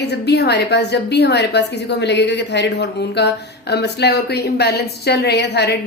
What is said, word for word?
जब भी हमारे पास जब भी हमारे पास किसी को मिलेगा कि थायराइड हार्मोन का मसला है और कोई इम्बैलेंस चल रही है थायराइड